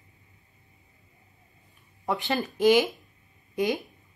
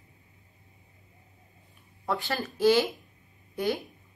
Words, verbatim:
option A A